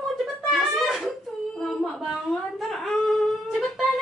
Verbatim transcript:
Cepetan. Lama banget. Cepetan.